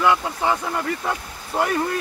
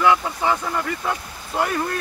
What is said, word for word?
प्रशासन अभी तक सोई हुई